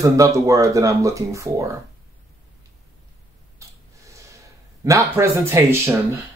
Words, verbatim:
another word that I'm looking for. Not presentation,